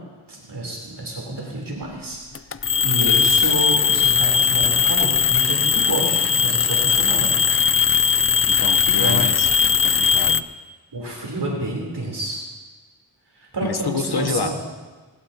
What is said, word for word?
é, é só quando é frio demais. E isso, isso vai continuar no calor, porque não tem muito gosto, mas é só continuar. Então, o frio é mais complicado. O frio é bem intenso. Pra mas tu gostou de lá?